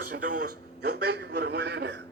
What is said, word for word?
and doors, your baby would have went in there.